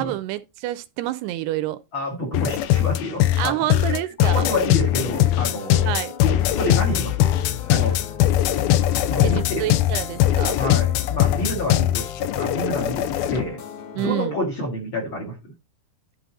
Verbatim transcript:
多分めっちゃ知ってますね、いろいろ。あ、僕も知ってますよ。あ、本当ですか。本当はいいですけど、あの、はい。それ何します？エジプト行ったらですか？はい。まあ見るのはいいとして、見るのはいいとして、どのポジションで見たいとかあります？